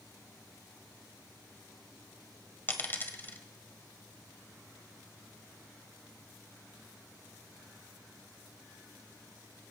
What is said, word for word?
(no speech)